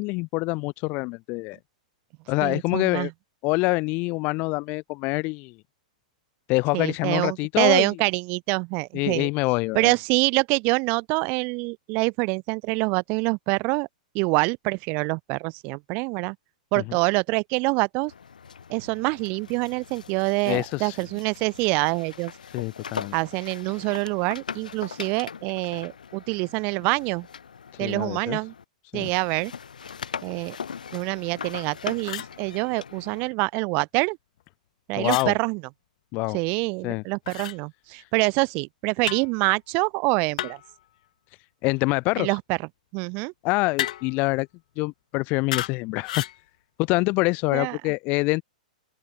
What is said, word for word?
les importa mucho realmente. O sea, es Sí, como son que, más. hola, vení, humano, dame de comer y te dejo Sí, te acariciarme un doy un, te ratito doy un y, cariñito. eh, y, y sí. me voy, Pero ¿verdad? sí, lo que yo noto en la diferencia entre los gatos y los perros, igual prefiero los perros siempre, ¿verdad? Por Ujú. todo lo otro, es que los gatos eh, son más limpios en el sentido de, Eso de hacer sí, sus necesidades. Ellos sí, totalmente. hacen en un solo lugar, inclusive eh, utilizan el baño de Sí, los a humanos. veces, sí. Llegué a ver, eh, una amiga tiene gatos y ellos eh, usan el, ba- el water, pero ahí los Wow, perros no. wow. Sí, Sí. los perros no. Pero eso sí, ¿preferís machos o hembras En tema de en perros. los perros? Ujú. Ah, y y la verdad que yo prefiero mil veces hembra. Justamente por eso, ¿verdad? Ah, Porque eh, dentro